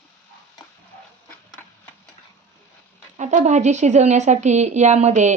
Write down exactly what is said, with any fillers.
आता भाजी शिजवण्यासाठी यामध्ये